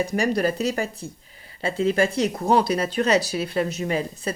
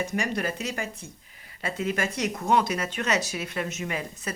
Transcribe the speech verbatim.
même de la télépathie. La télépathie est courante et naturelle chez les flammes jumelles. Cette